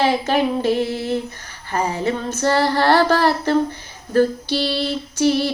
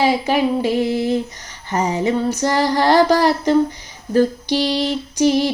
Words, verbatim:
കണ്ട് ഹാലും സഹബാത്തും ദുഃഖിച്ചി